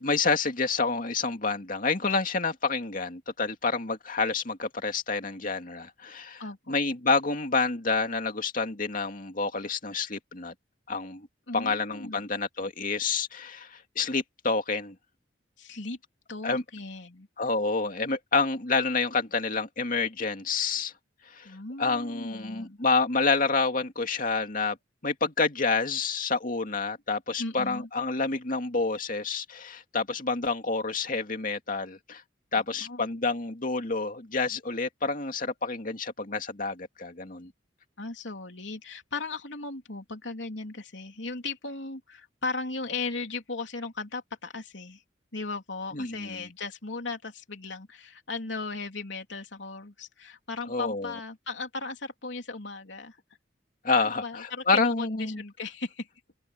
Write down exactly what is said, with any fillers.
May sa-suggest akong isang banda, ngayon ko lang siya napakinggan, total parang mag halos magkaparehas tayo ng genre. Opo. May bagong banda na nagustuhan din ng vocalist ng Slipknot. Ang pangalan ng Hmm, banda na 'to is Sleep Token. Sleep Um, Token. oo, emer ang lalo na yung kanta nilang Emergence. Ang Hmm, ma malalarawan ko siya na may pagka-jazz sa una, tapos parang mm. ang lamig ng boses, tapos bandang chorus heavy metal, tapos Oo. bandang dulo jazz ulit. Parang ang sarap pakinggan siya 'pag nasa dagat ka, gano'n. Ah, solid. Parang ako naman po pagka ganyan kasi, yung tipong parang yung energy po kasi nung kanta pataas, eh, 'di ba po? Kasi Mm, jazz muna ta's biglang ano, heavy metal sa chorus. Parang oo. pampa pang parang ang sarap po niya sa umaga. Oo, Pa parang parang kinokondisyon ka, eh.